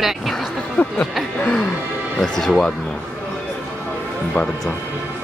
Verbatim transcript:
Jakie zresztą faktycznie. Jesteś ładna. Bardzo.